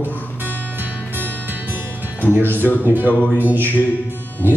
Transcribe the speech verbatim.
Не ждет никого и ничей.